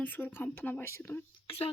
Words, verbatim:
soru kampına başladım. Güzel